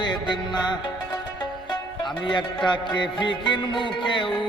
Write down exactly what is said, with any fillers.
দিম না আমি একটা কেফি কিনমু কেউ